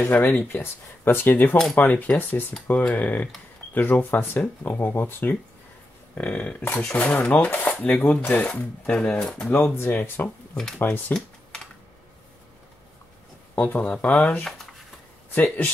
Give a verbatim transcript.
J'avais les pièces. Parce que des fois, on perd les pièces et c'est pas euh, toujours facile. Donc, on continue. Euh, je vais choisir un autre Lego de, de l'autre direction. Donc, je vais faire ici. On tourne la page. C'est